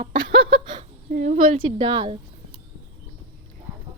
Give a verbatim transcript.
বলছি ডাল